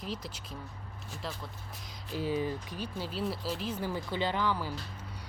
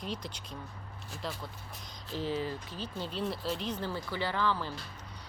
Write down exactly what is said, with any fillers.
квіточки. Так от, квітне він різними кольорами.